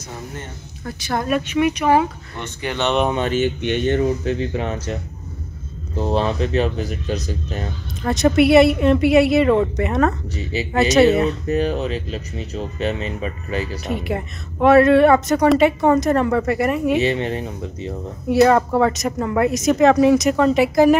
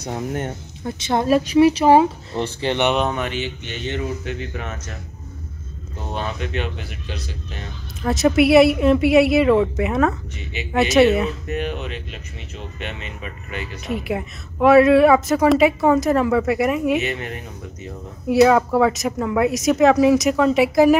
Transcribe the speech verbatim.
सामने है। अच्छा, लक्ष्मी चौक। उसके अलावा हमारी एक पी आई ए रोड पे भी ब्रांच है, तो वहाँ पे भी आप विजिट कर सकते हैं। अच्छा, P I P I A road पे है ना जी? एक अच्छा ये रोड पे है और एक लक्ष्मी चौक पे है, मेन भटकड़ाई के सामने। ठीक है। और आपसे कांटेक्ट कौन से नंबर पे करेंगे? ये मेरे नंबर दिया होगा, ये आपका व्हाट्सएप नंबर, इसी पे आपने इनसे कांटेक्ट करना है।